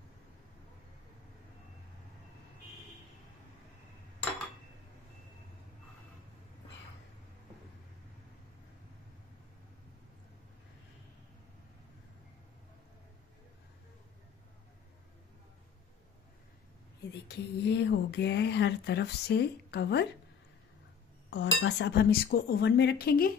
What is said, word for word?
ये देखिए ये हो गया है हर तरफ से कवर। और बस अब हम इसको ओवन में रखेंगे